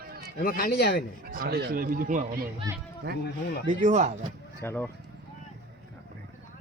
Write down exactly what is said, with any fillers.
એમાં ખાંડી જ આવે ને બીજું શું આવે બીજું શું આવે ચાલો